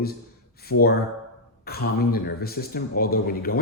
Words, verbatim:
for calming the nervous system, although when you go